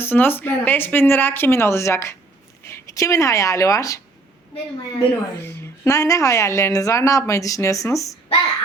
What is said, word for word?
beş bin lira kimin olacak? Kimin hayali var? Benim hayalim. Benim hayalim. Ne, ne hayalleriniz var? Ne yapmayı düşünüyorsunuz? Ben